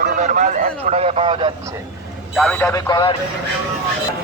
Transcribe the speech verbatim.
মাল একশো টাকায় পাওয়া যাচ্ছে। দামি দামি কলার